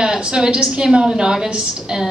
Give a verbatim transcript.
Uh, so it just came out in August, and